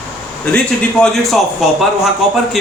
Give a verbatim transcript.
rich deposits of copper, वहाँ copper की